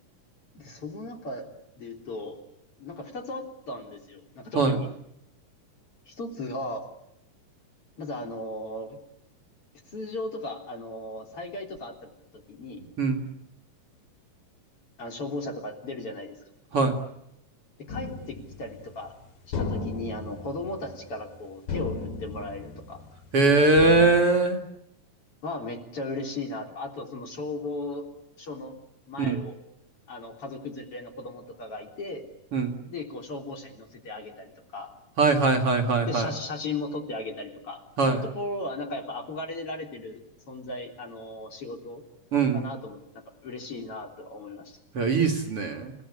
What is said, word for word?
で、その中で言うと、なんかふたつあったんですよ。なんか特に。はひとつが、まずあのー、通常とか、あのー、災害とかあった時に、い。うん。あの消防車とか出るじゃないですか。はで、帰ってきたりとかした時に、あの子供たちからこう手を振ってもらえるとかい。へえ。はめっちゃ嬉しいなとか、あとその消防署の前を、うん。あの家族連れの子供とかがいて、うん。で、こう消防車に乗せてあげたりとか、はいはいはいはいで、写、は写真も撮ってあげたりとか、い。そういうとはころはなんかやっぱ憧れられてる存在、あのー仕事い。うだん。なと思って、なんか嬉しいなとは思いました。いや、いいっすね。